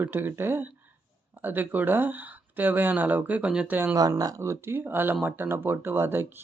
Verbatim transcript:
விட்டுக்கிட்டு அது கூட தேவையான அளவுக்கு கொஞ்சம் தேங்காய் எண்ணெய் ஊற்றி அதில் மட்டனை போட்டு வதக்கி